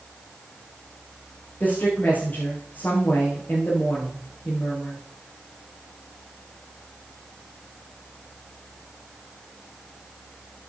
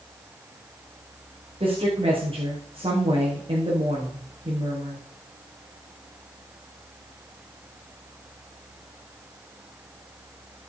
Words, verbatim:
"District messenger, some way, in the morning," he murmured.